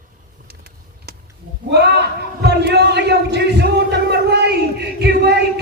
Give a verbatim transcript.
Wah, Tuhan Yesus yang meruai,